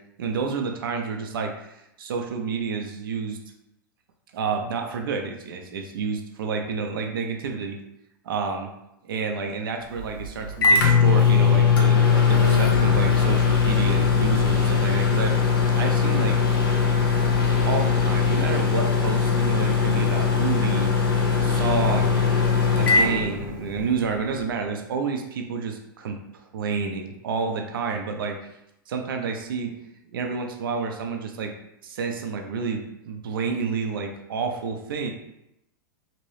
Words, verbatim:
And those are the times where just like social media is used uh, not for good. It's, it's it's used for like you know like negativity. Um, and like and that's where like it starts to distort you know like the, the perception of like social media users and stuff like that. 'Cause I, I've seen like all the time, no matter what post anybody could be about movie, song, a game, a news article, it doesn't matter. There's always people just complaining all the time. But like sometimes I see you know, every once in a while where someone just like says some like really blatantly like awful thing